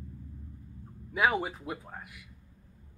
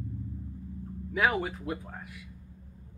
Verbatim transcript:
Now with Whiplash.